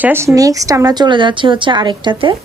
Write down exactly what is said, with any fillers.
Just next আমরা চলে যাচ্ছি হচ্ছে আরেকটাতে।